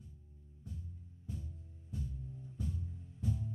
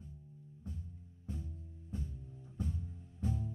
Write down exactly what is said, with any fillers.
(no speech)